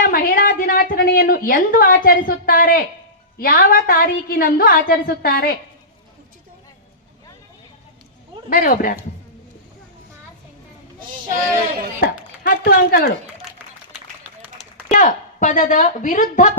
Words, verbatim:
ಮಹಿಳಾ ದಿನಾಚರಣೆಯನ್ನು ಎಂದು ಆಚರಿಸುತ್ತಾರೆ? ಯಾವ ತಾರೀಕಿನಂದು ಆಚರಿಸುತ್ತಾರೆ? ಬೇರೆ ಒಬ್ರ ಹತ್ತು ಅಂಕಗಳು. ಪದದ ವಿರುದ್ಧ